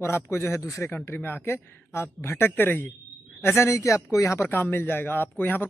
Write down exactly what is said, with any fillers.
और आपको जो है दूसरे कंट्री में आके आप भटकते रहिए। ऐसा नहीं कि आपको यहाँ पर काम मिल जाएगा, आपको यहाँ पर